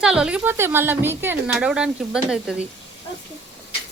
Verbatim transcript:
చాలా ఒలిగిపోతే మళ్ళీ మీకే నడవడానికి ఇబ్బంది అవుతుంది.